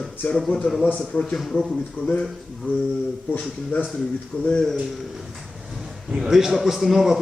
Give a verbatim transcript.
Ця робота велася протягом року, відколи в пошук інвесторів, відколи вийшла постанова